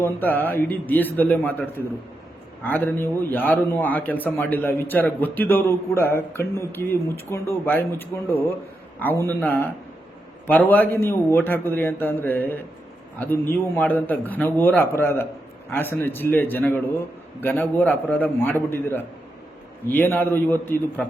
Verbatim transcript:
ಅಂತ ಇಡೀ ದೇಶದಲ್ಲೇ ಮಾತಾಡ್ತಿದ್ರು. ಆದರೆ ನೀವು ಯಾರೂ ಆ ಕೆಲಸ ಮಾಡಿಲ್ಲ. ವಿಚಾರ ಗೊತ್ತಿದ್ದವರು ಕೂಡ ಕಣ್ಣು ಕಿವಿ ಮುಚ್ಕೊಂಡು ಬಾಯಿ ಮುಚ್ಕೊಂಡು ಅವನನ್ನ ಪರವಾಗಿ ನೀವು ಓಟ್ ಹಾಕಿದ್ರಿ ಅಂತ ಅಂದರೆ ಅದು ನೀವು ಮಾಡಿದಂಥ ಘನಘೋರ ಅಪರಾಧ. ಹಾಸನ ಜಿಲ್ಲೆಯ ಜನಗಳು ಘನಘೋರ ಅಪರಾಧ ಮಾಡಿಬಿಟ್ಟಿದ್ದೀರ. ಏನಾದರೂ ಇವತ್ತು ಇದು